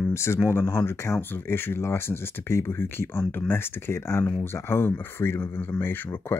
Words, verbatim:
This is more than one hundred councils have issued licenses to people who keep undomesticated animals at home, a Freedom of Information request.